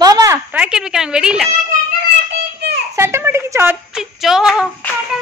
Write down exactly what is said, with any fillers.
போமா ராக்கெட் வைக்கிறாங்க வெளியில சட்டை மாட்டிக்கிச்சோ அச்சோ